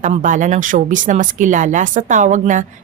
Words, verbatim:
tambalan ng showbiz na mas kilala sa tawag na